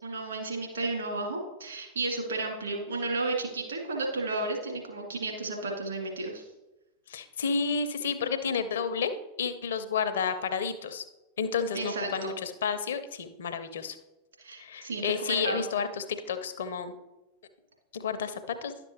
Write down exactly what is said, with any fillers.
uno va encimita y uno abajo, y es súper amplio. Uno lo ve chiquito y cuando tú lo abres tiene como quinientos zapatos ahí metidos. Sí, sí, sí, porque tiene doble y los guarda paraditos. Entonces no ocupan Exacto. mucho espacio. Sí, maravilloso. Sí, eso Eh, es sí, he buena. visto hartos TikToks como guarda zapatos